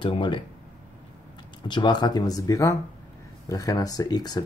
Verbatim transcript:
יותר מלא. התשובה אחת היא מסבירה, ולכן נעשה x על